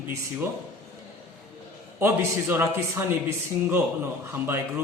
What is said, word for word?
bisigo o bisi jora ki sani bisingo no hambai group